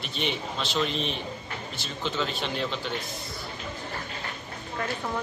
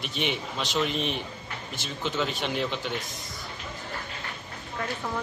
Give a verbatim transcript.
でき、まあ、勝利に導くことができたんでよかったです。お疲れ様